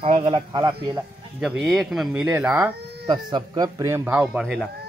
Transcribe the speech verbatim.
अलग अलग खाला पियला। जब एक में मिलेला तब सबका प्रेम भाव बढ़ेला।